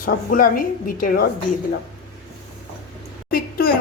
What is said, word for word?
সবগুলো আমি বিটের রস দিয়ে দিলাম একটু।